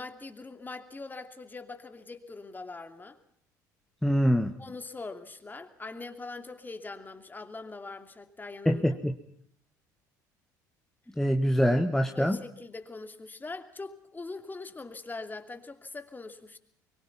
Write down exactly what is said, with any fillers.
Maddi durum, maddi olarak çocuğa bakabilecek durumdalar mı? Hmm. Onu sormuşlar. Annem falan çok heyecanlanmış. Ablam da varmış hatta yanında. E, güzel. O Başka? şekilde konuşmuşlar. Çok uzun konuşmamışlar zaten. Çok kısa konuşmuş,